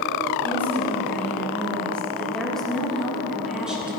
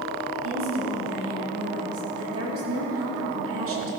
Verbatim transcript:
Exit by Union West. There is no help from Washington.